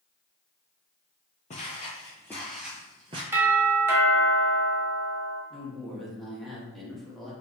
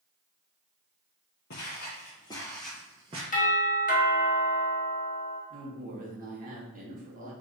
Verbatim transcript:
No more than I have been for the last